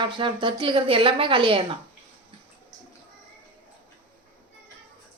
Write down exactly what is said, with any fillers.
சாப்பிட்டு சாப்பிட்டு தட்டில் இருக்கிறது எல்லாமே காலியாயிடணும்.